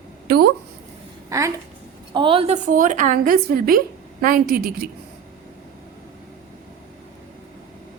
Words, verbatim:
two, and all the four angles will be ninety degree.